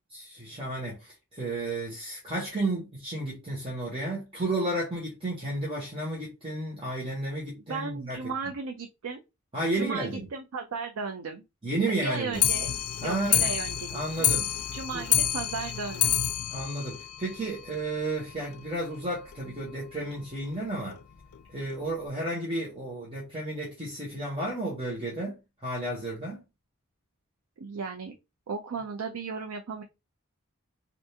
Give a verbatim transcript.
Şahane. Ee, kaç gün için gittin sen oraya? Tur olarak mı gittin? Kendi başına mı gittin? Ailenle mi gittin? Ben Merak cuma ettim. günü gittim. Ha, yeni Cuma geldin. gittim, pazar döndüm. Yeni mi E, Bir ay yani bu? önce, yok Ha, bir ay önce gittim. anladım. Cuma gidip pazar döndüm. Anladım. Peki e, yani biraz uzak tabii ki o depremin şeyinden ama e, o, o herhangi bir o depremin etkisi falan var mı o bölgede halihazırda? Yani o konuda bir yorum yapamayacağım.